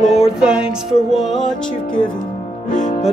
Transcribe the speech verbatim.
Lord, thanks for what you've given.